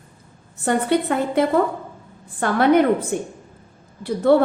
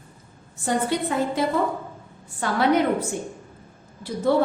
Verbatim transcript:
संस्कृत साहित्य को सामान्य रूप से जो दो